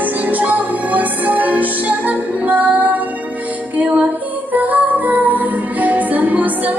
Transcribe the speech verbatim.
心中我算什么？给我一个答案，算不算？